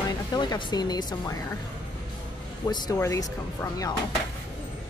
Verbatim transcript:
I feel like I've seen these somewhere. What store these come from, y'all?